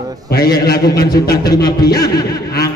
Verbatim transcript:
Baik lakukan sunnah terima biang.